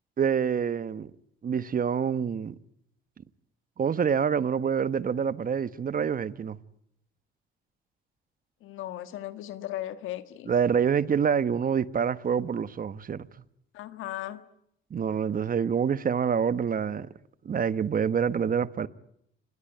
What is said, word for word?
Eh, visión, ¿cómo se le llama cuando uno puede ver detrás de la pared? Visión de rayos X, ¿no? No, eso no es visión de rayos La de X. rayos X es la de que uno dispara fuego por los ojos, ¿cierto? Ajá. No, no, entonces, ¿cómo que se llama la otra? La, la de que puedes ver a través de las paredes.